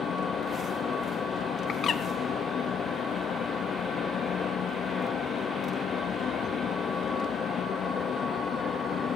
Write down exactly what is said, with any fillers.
(no speech)